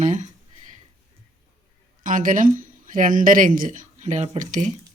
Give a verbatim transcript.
അകലം രണ്ടര ഇഞ്ച് അടയാളപ്പെടുത്തി.